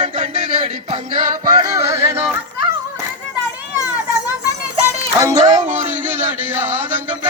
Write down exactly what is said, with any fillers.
கண்டிதடி பங்கப்படுவதேனோ அங்கோ உருகுதடி ஆதங்கம்